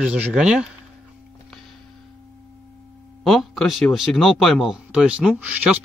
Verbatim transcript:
Зажигание. О, красиво, сигнал поймал. То есть, ну, сейчас